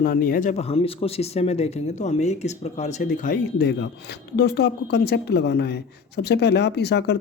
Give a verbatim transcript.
बनानी है, जब हम इसको शीशे में देखेंगे तो हमें ये किस प्रकार से दिखाई देगा। तो दोस्तों आपको कंसेप्ट लगाना है। सबसे पहले आप इस आकृति